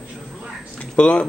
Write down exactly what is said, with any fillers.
Потом